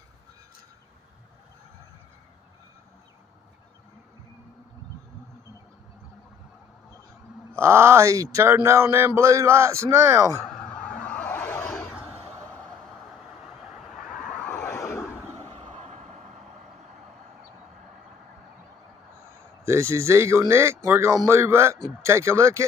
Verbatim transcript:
Ah, he turned on them blue lights now. This is Eagle Nick. We're going to move up and take a look at